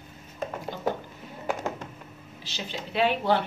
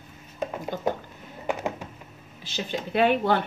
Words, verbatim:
نغطي الشفشق بتاعي وهنحط